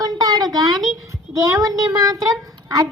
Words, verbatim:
ఉంటాడు గాని దేవుణ్ణి మాత్రం